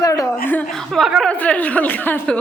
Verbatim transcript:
ఒకరోజు రెండు రోజులు కాదు.